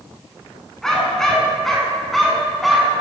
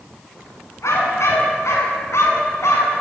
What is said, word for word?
(no speech)